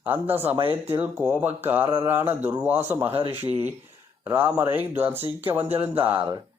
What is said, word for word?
அந்த சமயத்தில் கோபக்காரரான துர்வாச மகரிஷி ராமரை தரிசிக்க வந்திருந்தார்.